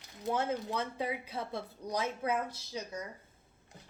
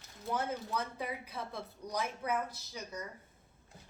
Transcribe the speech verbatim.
one and one third cup of light brown sugar.